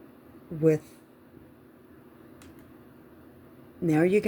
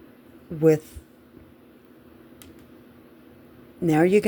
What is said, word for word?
with, now you're